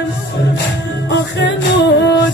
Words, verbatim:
آخه